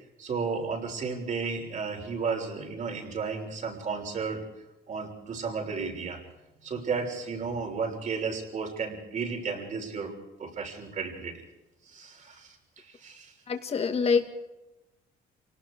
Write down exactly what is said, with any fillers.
So on the same day, uh, he was uh, you know enjoying some concert on to some other area. So that's you know one careless post can really damages your professional credibility. That's uh, like